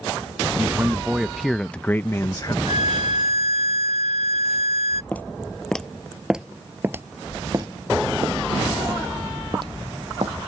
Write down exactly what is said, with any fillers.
when the boy appeared at the great man's house.